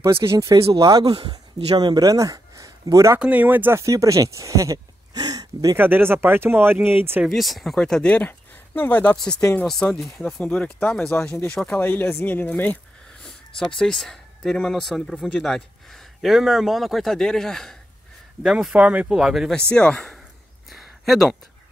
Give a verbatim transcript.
Depois que a gente fez o lago de geomembrana, buraco nenhum é desafio pra gente. Brincadeiras à parte, uma horinha aí de serviço na cortadeira. Não vai dar pra vocês terem noção de, da fundura que tá, mas ó, a gente deixou aquela ilhazinha ali no meio, só pra vocês terem uma noção de profundidade. Eu e meu irmão na cortadeira já demos forma aí pro lago. Ele vai ser, ó, redondo.